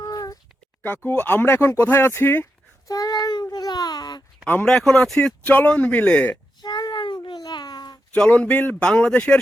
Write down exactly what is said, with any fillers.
কাকু আমরা এখন কোথায় আছি? চলন বিলে। আমরা এখন আছি চলন বিলে। চলন বিলে। চলন বিল বাংলাদেশের